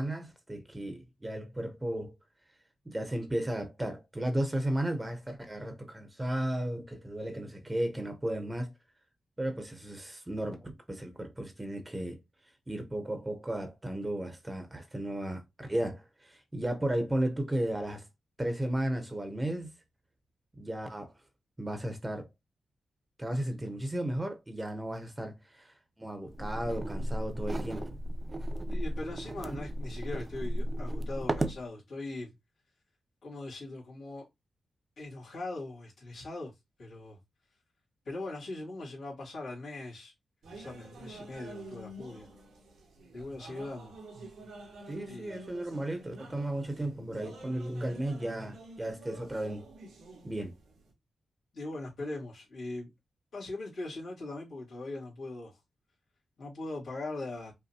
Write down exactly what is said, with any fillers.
semanas de que ya el cuerpo ya se empieza a adaptar. Tú las dos, tres semanas vas a estar cada rato cansado, que te duele, que no sé qué, que no puedes más, pero pues eso es normal, porque pues el cuerpo se tiene que ir poco a poco adaptando hasta a esta nueva realidad. Y ya por ahí ponle tú que a las tres semanas o al mes ya vas a estar, te vas a sentir muchísimo mejor y ya no vas a estar como agotado, cansado todo el tiempo. Y, pero encima no es ni siquiera que estoy agotado o cansado, estoy, ¿cómo decirlo? Como enojado o estresado, pero, pero bueno, sí, supongo que se me va a pasar al mes, quizás mes y medio, octubre, julio. Y voy a seguir dando. Sí, sí, eso es normalito, no toma mucho tiempo, por ahí ponle tú que al mes ya, ya estés otra vez bien. Y bueno, esperemos. Y básicamente estoy haciendo esto también porque todavía no puedo, no puedo pagar la,